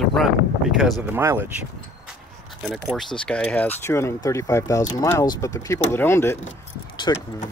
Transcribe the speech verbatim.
run because of the mileage. And of course this guy has two hundred thirty-five thousand miles, but the people that owned it took